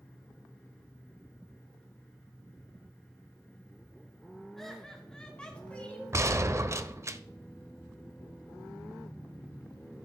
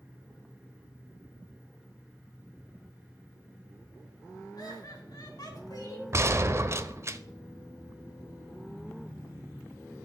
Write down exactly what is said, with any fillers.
(no speech)